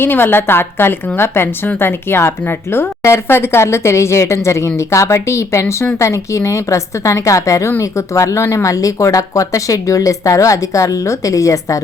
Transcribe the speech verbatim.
దీనివల్ల తాత్కాలికంగా పెన్షన్ తనిఖీ ఆపినట్లు టెర్ఫ్ అధికారులు తెలియజేయడం జరిగింది. కాబట్టి ఈ పెన్షన్ తనిఖీని ప్రస్తుతానికి ఆపారు. మీకు త్వరలోనే మళ్ళీ కూడా కొత్త షెడ్యూల్ ఇస్తారు, అధికారులు తెలియజేస్తారు.